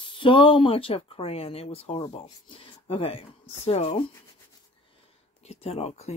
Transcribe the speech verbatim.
so much of crayon. It was horrible. Okay, so get that all clean.